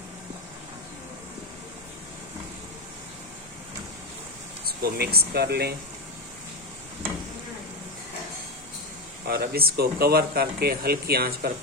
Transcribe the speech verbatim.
इसको मिक्स कर लें और अब इसको कवर करके हल्की आंच पर